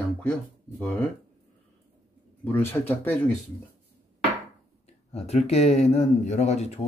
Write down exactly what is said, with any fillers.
않고요. 이걸 물을 살짝 빼주겠습니다. 아, 들깨는 여러 가지 좋은